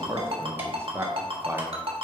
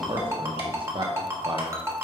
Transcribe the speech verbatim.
Perfect. Back, five.